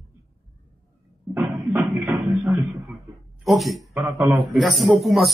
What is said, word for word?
Ok. Merci beaucoup, ma